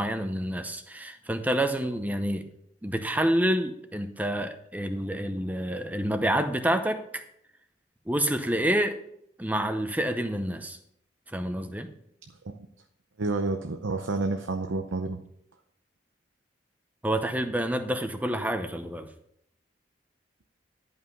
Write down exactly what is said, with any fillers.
معينة من الناس. فانت لازم يعني بتحلل انت ال- ال- المبيعات بتاعتك وصلت لايه مع الفئة دي من الناس. فاهم أنا قصدي ايه؟ ايوه ايوه، هو فعلا ينفع نربط ما بينهم. هو تحليل البيانات داخل في كل حاجة، خلي بالك.